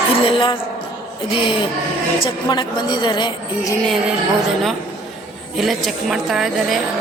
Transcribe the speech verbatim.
ಇಲ್ಲೆಲ್ಲ ಇದು ಚೆಕ್ ಮಾಡಕ್ಕೆ ಬಂದಿದ್ದಾರೆ, ಇಂಜಿನಿಯರ್ ಇರ್ಬೋದೇನೋ, ಎಲ್ಲ ಚೆಕ್ ಮಾಡ್ತಾ ಇದ್ದಾರೆ.